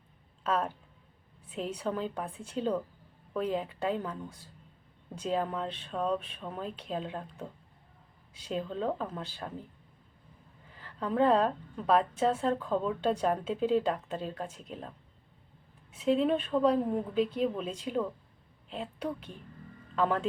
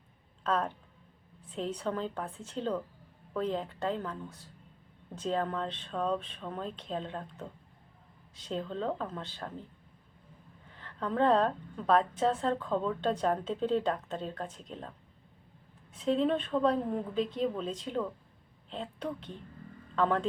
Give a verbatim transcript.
আর সেই সময় পাশে ছিল ওই একটাই মানুষ যে আমার সব সময় খেয়াল রাখত, সে হলো আমার স্বামী। আমরা বাচ্চা আসার খবরটা জানতে পেরে ডাক্তারের কাছে গেলাম। সেদিনও সবাই মুখ বেঁকিয়ে বলেছিল, এত কি আমাদের